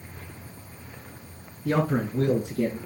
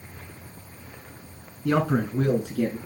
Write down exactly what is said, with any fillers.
The operand will, to get